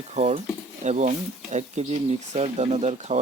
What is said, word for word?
খড় এবং এক কেজি মিক্সার দানাদার খাওয়া